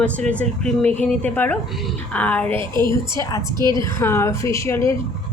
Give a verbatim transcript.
Moisturiser cream মেখে নিতে পারো। আর এই হচ্ছে আজকের ফেশিয়ালের